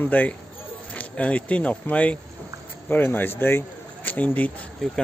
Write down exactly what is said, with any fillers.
Monday, eighteenth of May, very nice day indeed. You can